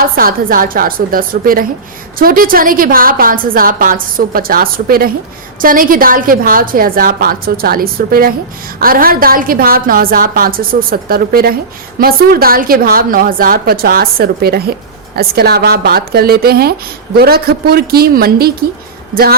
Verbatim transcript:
सात हजार चार सौ दस रुपए रहे। छोटे चने के भाव पाँच हजार पाँच सौ पचास रुपए रहे। चने की दाल के भाव छह हजार पाँच सौ चालीस रुपए रहे। अरहर दाल के भाव नौ हजार पाँच सौ सत्तर रुपए रहे। मसूर दाल के भाव नौ हजार पचास रुपए रहे। इसके अलावा बात कर लेते हैं गोरखपुर की मंडी की, जहां